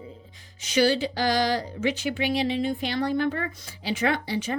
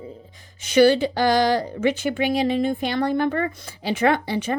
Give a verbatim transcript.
should uh, Richie bring in a new family member? And, and